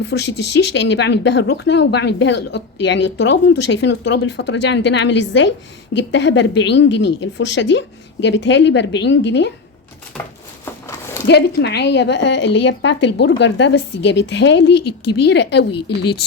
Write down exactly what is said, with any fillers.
فرشه الشيش لان بعمل بها الركنه وبعمل بها يعني التراب، وانتوا شايفين التراب الفتره دي عندنا عامل ازاي. جبتها ب أربعين جنيه، الفرشه دي جابتها لي ب أربعين جنيه. جابت معايا بقى اللي هي بتاعه البرجر ده، بس جابتها لي الكبيره قوي اللي